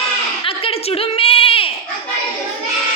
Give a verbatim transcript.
అక్కడ చూడు మే